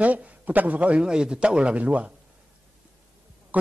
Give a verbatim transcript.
putak ko ay tao la belua